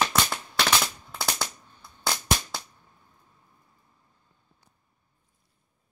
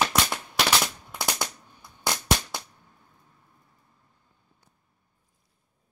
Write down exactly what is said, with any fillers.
(no speech)